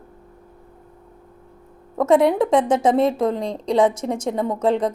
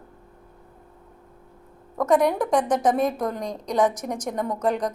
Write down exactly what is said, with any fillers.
ఒక రెండు పెద్ద టమాటోల్ని ఇలా చిన్న చిన్న ముక్కలుగా